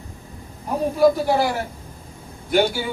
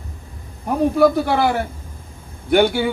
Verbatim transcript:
हम उपलब्ध करा रहे हैं। जल की